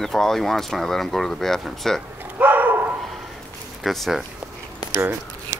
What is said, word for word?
If all he wants when I let him go to the bathroom. Sit. Good sit. Good.